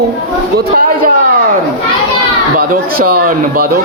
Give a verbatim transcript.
কোথায় যান? বাদকশন বাদক